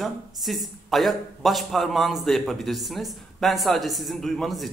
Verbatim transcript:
Siz ayak baş parmağınızla yapabilirsiniz. Ben sadece sizin duymanız için